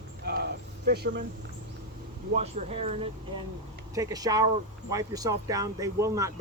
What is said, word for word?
uh, fishermen. You wash your hair in it and take a shower, wipe yourself down. They will not